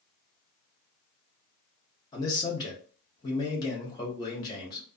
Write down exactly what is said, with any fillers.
On this subject, we may again quote William James,